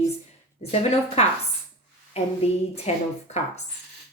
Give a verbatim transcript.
is the Seven of Cups and the Ten of Cups.